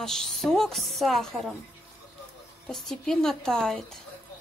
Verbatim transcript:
Наш сок с сахаром постепенно тает.